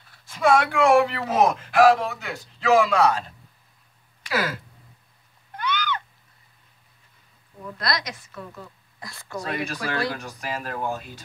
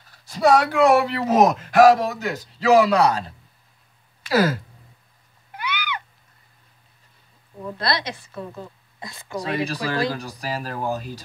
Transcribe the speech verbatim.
Smack girl if you want. How about this? You're mine. Mm. Well, that escal escalated quickly. So you just quickly. literally gonna just stand there while he